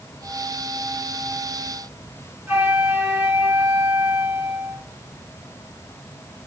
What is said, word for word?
(no speech)